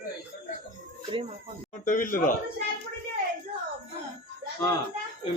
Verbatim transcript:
two wheeler